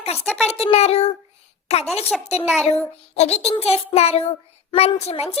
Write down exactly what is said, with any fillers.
కష్టపడుతున్నారు, కథలు చెప్తున్నారు, ఎడిటింగ్ చేస్తున్నారు, మంచి మంచి